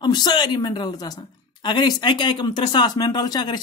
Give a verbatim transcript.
हम सारी मिनरल्स आसान अगर अक अक त्रे सास मिनरल अगर